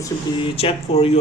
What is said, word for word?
simply check for your